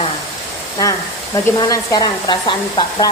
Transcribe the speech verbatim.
Nah, bagaimana sekarang perasaan Pak Pras?